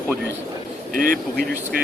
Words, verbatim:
produit. Et pour illustrer